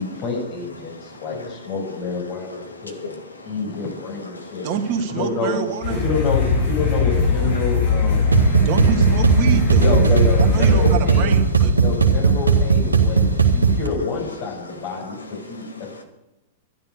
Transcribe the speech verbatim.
plant agents like smoke marijuana, ease your brain and shit. Don't you smoke you marijuana? You don't know. You don't know what general. Um, don't you smoke weed though? Yo, yo, yo. I know you don't have a brain. But... Yo, general pain is when you cure one side of the body, but you